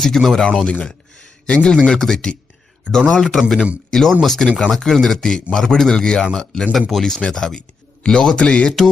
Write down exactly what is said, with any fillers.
വിശ്വസിക്കുന്നവരാണോ നിങ്ങൾ? എങ്കിൽ നിങ്ങൾക്ക് തെറ്റി. ഡൊണാൾഡ് ട്രംപിനും ഇലോൺ മസ്കിനും കണക്കുകൾ നിരത്തി മറുപടി നൽകുകയാണ് ലണ്ടൻ പോലീസ് മേധാവി. ലോകത്തിലെ ഏറ്റവും